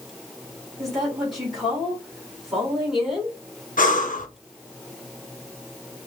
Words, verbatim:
Is that what you call falling in?